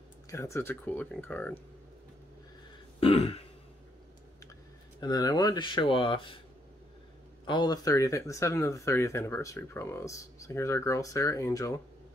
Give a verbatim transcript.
God, that's such a cool looking card. And then I wanted to show off all the thirtieth, the seven of the thirtieth anniversary promos. So here's our girl Sarah Angel.